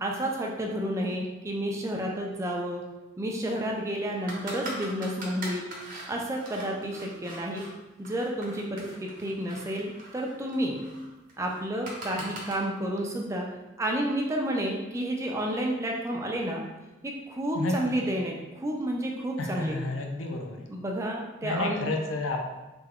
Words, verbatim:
असाच हट्ट धरू नये की मी शहरातच जावं, मी शहरात गेल्यानंतरच बिझनेस म्हणून, असं कदापि शक्य नाही. जर तुमची परिस्थिती ठीक नसेल तर तुम्ही आपलं काही काम करून सुद्धा, आणि मी तर म्हणेन की हे जे ऑनलाईन प्लॅटफॉर्म आले ना, हे खूप चांगली देण आहे. खूप म्हणजे खूप चांगली. अगदी बरोबर आहे. बघा त्या नाही, नाही ऑन खरंच आप